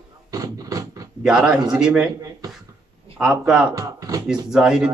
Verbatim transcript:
ग्यारह हिजरी में आपका इस ज़ाहिरी